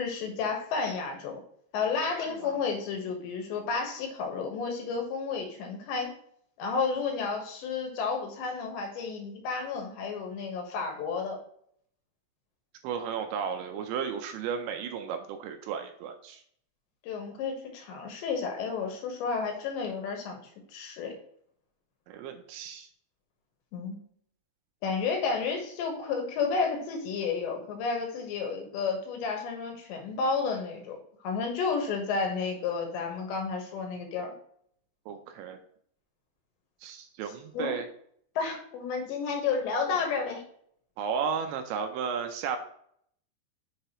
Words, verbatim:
式加泛亚洲，还有拉丁风味自助，比如说巴西烤肉、墨西哥风味全开。然后如果你要吃早午餐的话，建议黎巴嫩还有那个法国的。说的很有道理，我觉得有时间每一种咱们都可以转一转去。对，我们可以去尝试一下。哎，我说实话，还真的有点想去吃哎。没问题。嗯，感觉感觉就 Quebec 自己也有 ，Quebec 自己有一个度假山庄全包的那种，好像就是在那个咱们刚才说的那个地儿。OK， 行呗。吧，我们今天就聊到这儿呗。好啊，那咱们下。